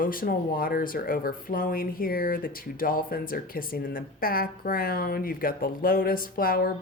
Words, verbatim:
Emotional waters are overflowing here. The two dolphins are kissing in the background. You've got the lotus flower